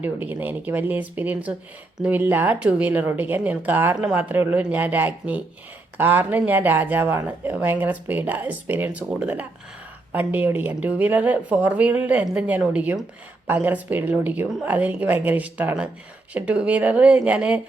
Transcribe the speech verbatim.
വണ്ടി ഓടിക്കുന്നത്. എനിക്ക് വലിയ എക്സ്പീരിയൻസ് ഒന്നുമില്ല ടു വീലർ ഓടിക്കാൻ. ഞാൻ കാറിന് മാത്രമേ ഉള്ളൂ ഞാൻ രാജ്ഞി. കാറിന് ഞാൻ രാജാവാണ്. ഭയങ്കര സ്പീഡാണ്, എക്സ്പീരിയൻസ് കൂടുതലാണ് വണ്ടി ഓടിക്കാൻ. ടു വീലർ ഫോർ വീലർ എന്തും ഞാൻ ഓടിക്കും, ഭയങ്കര സ്പീഡിൽ ഓടിക്കും. അതെനിക്ക് ഭയങ്കര ഇഷ്ടമാണ്. പക്ഷെ ടു വീലർ ഞാൻ